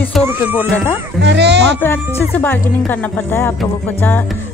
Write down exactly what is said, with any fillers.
सौ रुपये बोल रहा था। वहाँ पे अच्छे से बार्गेनिंग करना पड़ता है, आप लोगों को